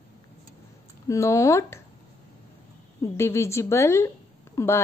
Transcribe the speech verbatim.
not divisible by